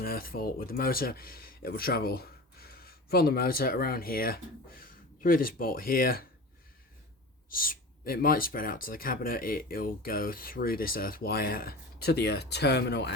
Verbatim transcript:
an earth fault with the motor, it will travel from the motor around here, through this bolt here. It might spread out to the cabinet, it will go through this earth wire to the earth terminal